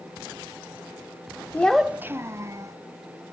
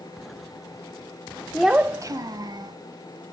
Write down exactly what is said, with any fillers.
Your turn.